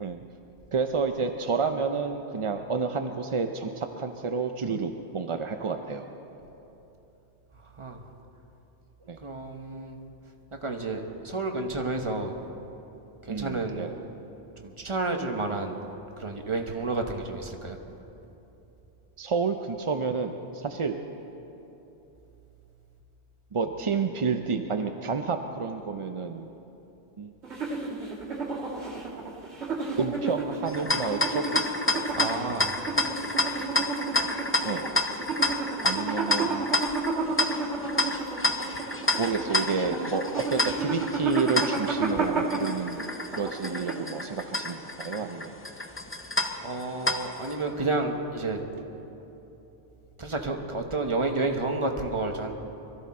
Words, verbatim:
예. 그래서 이제 저라면은 그냥 어느 한 곳에 정착한 채로 주르륵 뭔가를 할 것 같아요. 아, 네. 그럼 약간 이제 서울 근처로 해서 음, 네. 괜찮은 좀 추천해 줄 만한 그런 여행 경로 같은 게 좀 있을까요? 서울 근처면은 사실 뭐 팀 빌딩 아니면 단합 그런 거면은 음, 은평 한옥마을 쪽? 아, 네. 아니면은 모르겠어요. 이게 뭐 어떤 액티비티를 중심으로 이루는 여지라고 뭐 생각하시는 건가요? 아니면 어, 아니면 그냥 이제 살짝 겨- 어떤 여행, 여행 경험 같은 걸 전